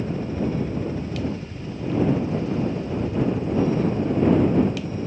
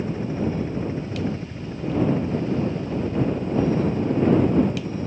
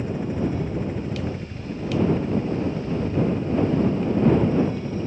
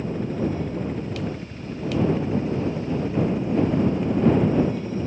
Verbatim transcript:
(no speech)